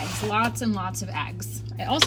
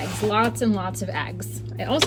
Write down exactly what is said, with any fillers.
Lots and lots of eggs. I also